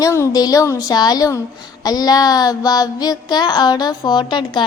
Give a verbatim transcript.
ദിലും ഷാലും എല്ലാ ഭവ്യൊക്കെ അവിടെ ഫോട്ടോ എടുക്കാൻ